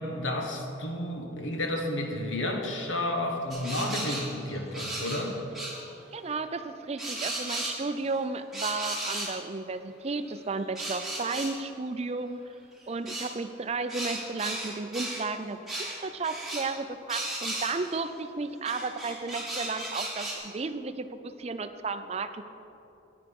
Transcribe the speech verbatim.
dass du irgendetwas mit Wirtschaft und Marketing studiert hast, oder? Genau, das ist richtig. Also mein Studium war an der Universität, das war ein Bachelor of Science Studium und ich habe mich drei Semester lang mit den Grundlagen der Betriebswirtschaftslehre befasst und dann durfte ich mich aber drei Semester lang auf das Wesentliche fokussieren und zwar Marketing.